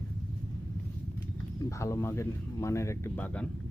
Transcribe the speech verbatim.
ভালো মানের মানের একটি বাগান।